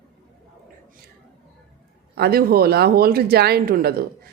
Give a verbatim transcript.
అది హోల్, ఆ హోల్కి జాయింట్ ఉండదు.